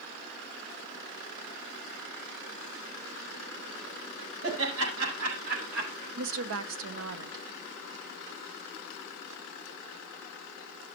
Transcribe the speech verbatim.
Mister Baxter nodded.